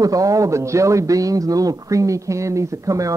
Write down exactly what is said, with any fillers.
with all of the jelly beans and the little creamy candies that come out